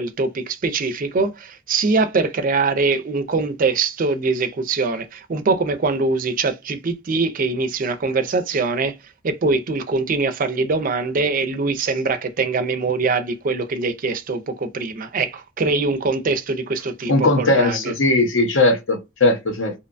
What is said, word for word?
il topic specifico, sia per creare un contesto di esecuzione, un po' come quando usi ChatGPT che inizi una conversazione e poi tu continui a fargli domande e lui sembra che tenga memoria di quello che gli hai chiesto poco prima. Ecco, crei un contesto di questo tipo. Un col contesto, RAG. Sì, sì, certo, certo, certo.